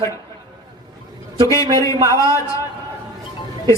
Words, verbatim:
क्योंकि मेरी आवाज